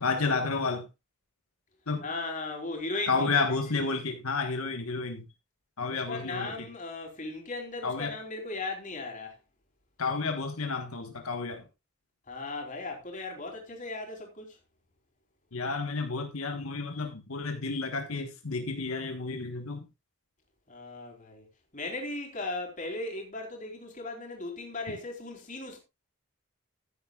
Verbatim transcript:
काजल अग्रवाल, मतलब हाँ हाँ वो हीरोइन थी। काव्या भोसले बोल के, हाँ हीरोइन हीरोइन काव्या उसका भोसले बोल के। नाम अ, फिल्म के अंदर उसका काव्या, नाम मेरे को याद नहीं आ रहा। काव्या भोसले नाम था उसका, काव्या। हाँ भाई आपको तो यार बहुत अच्छे से याद है सब कुछ। यार मैंने बहुत यार मूवी मतलब पूरे दिल लगा के देखी थी यार ये मूवी मैंने तो। हाँ भाई मैंने भी क- पहले एक बार तो देखी थी, उसके बाद मैंने दो तीन बार ऐसे सून सीन उस